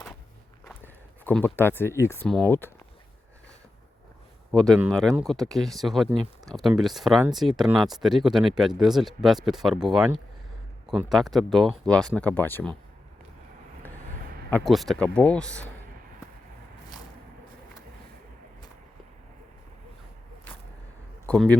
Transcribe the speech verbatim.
В комплектації X-Mode. Один на ринку такий сьогодні. Автомобіль з Франції, тринадцятий рік, один і п'ять дизель, без підфарбувань. Контакти до власника бачимо. Акустика Bose. Комбінація.